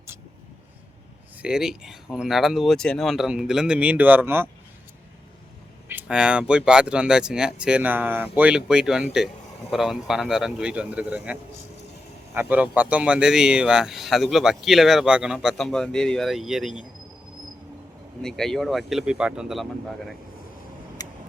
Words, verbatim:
சரி ஒன்று நடந்து போச்சு, என்ன பண்ணுறேன், இதுலேருந்து மீண்டு வரணும். போய் பார்த்துட்டு வந்தாச்சுங்க. சரி நான் கோயிலுக்கு போயிட்டு வந்துட்டு அப்புறம் வந்து பணம் தரேன்னு சொல்லிட்டு வந்துருக்குறேங்க. அப்புறம் பத்தொம்பதாந்தேதி வ அதுக்குள்ளே வக்கீலை வேறு பார்க்கணும். பத்தொம்பதாந்தேதி வேறு இயறிங்க. இன்னைக்கு கையோட வக்கீலை போய் பாட்டு வந்துடலாமான்னு பார்க்குறேன்.